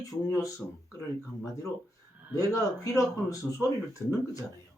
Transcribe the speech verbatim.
중요성, 그러니까 한마디로 아. 내가 귀라폰을 쓴 소리를 듣는 거잖아요.